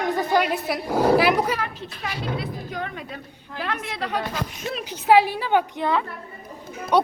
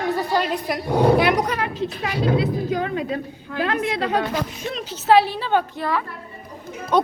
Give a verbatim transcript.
bize söylesin. Yani bu kadar pikselli bir resim görmedim. Hangisi ben bile daha bak şunun pikselliğine bak ya. O